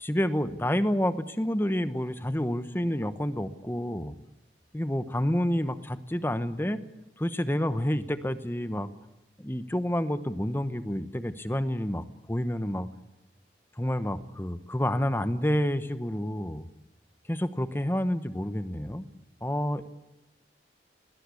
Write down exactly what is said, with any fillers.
집에 뭐 나이 먹어 갖고 친구들이 뭐 이렇게 자주 올 수 있는 여건도 없고 이게 뭐 방문이 막 잦지도 않은데 도대체 내가 왜 이때까지 막 이 조그만 것도 못 넘기고 이때까지 집안일이 막 보이면은 막 정말 막 그 '그거 안 하면 안 돼.' 식으로 계속 그렇게 해 왔는지 모르겠네요. 어